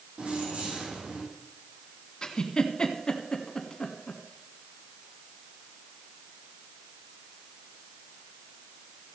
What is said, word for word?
(no speech)